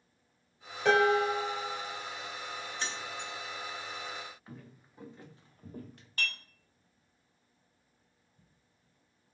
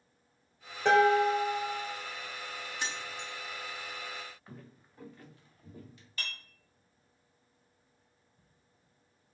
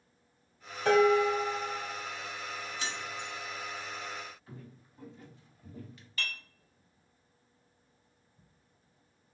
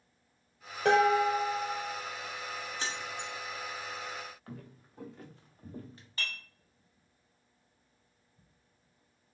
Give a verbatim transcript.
(no speech)